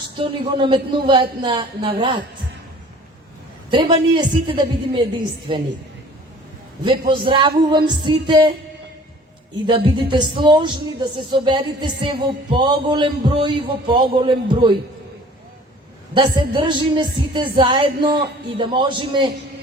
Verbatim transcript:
što ni го наметнуваат на, на врат. Треба ние сите да бидеме единствени. Ве поздравувам сите и да бидете сложни, да се соберите се во поголем број, во поголем број. Да се држиме сите заедно и да можеме